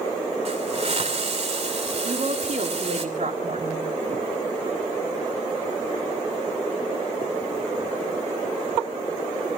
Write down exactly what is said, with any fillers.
We will appeal to Lady Throckmorton.